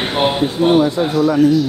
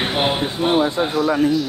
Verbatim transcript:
इसमें वैसा झोला नहीं है।